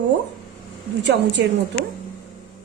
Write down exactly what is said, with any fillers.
ও দু চামচের মতো